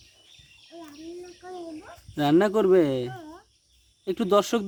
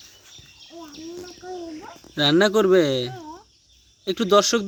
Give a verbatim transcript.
রান্না করবে একটু দর্শক